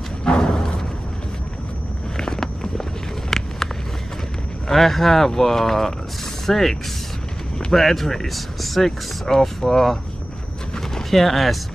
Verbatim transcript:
I have uh, six batteries, six of uh, P N S